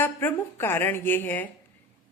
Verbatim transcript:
प्रमुख कारण ये है